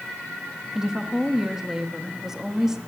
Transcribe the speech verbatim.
And if a whole year's labor was only